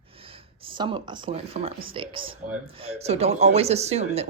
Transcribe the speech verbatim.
Some of us learn from our mistakes. So don't always assume that